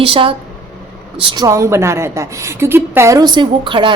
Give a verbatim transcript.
हमेशा स्ट्रॉन्ग बना रहता है, क्योंकि पैरों से वो खड़ा